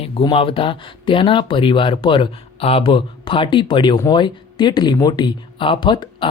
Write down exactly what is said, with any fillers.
ગુમાવતા તેના પરિવાર પર આભ ફાટી પડ્યો હોય તેટલી મોટી આફત